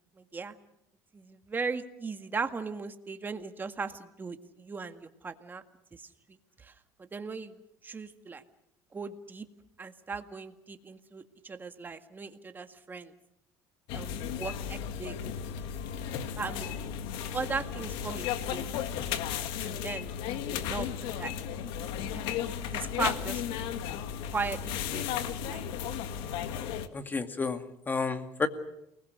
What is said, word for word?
My dear, it is very easy. That honeymoon stage when it just has to do with you and your partner, it is sweet. But then when you choose to like go deep and start going deep into each other's life, knowing each other's friends, um, work ethic, family, other things come into it. Then you know like the spark just quietly. Okay, so um, first